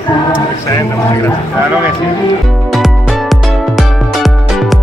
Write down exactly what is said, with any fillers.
Excelente, muchas gracias. Claro que sí.